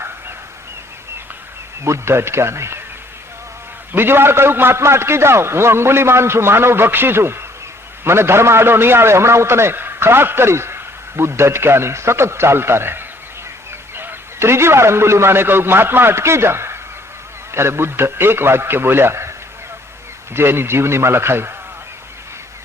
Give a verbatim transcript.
બુદ્ધ અટક્યા નહીં. બીજી વાર કહ્યું મહાત્મા અટકી જાઓ, હું અંગુલીમાન છું, માનવ ભક્ષી છું, મને ધર્મ આડો નહીં આવે, હમણાં હું તને ખલાસ કરીશ. બુદ્ધ અટક્યા નહીં, સતત ચાલતા રહે. ત્રીજી વાર અંગુલીમાને કહ્યું મહાત્મા અટકી જા. ત્યારે બુદ્ધ એક વાક્ય બોલ્યા જે એની જીવનીમાં લખાયું,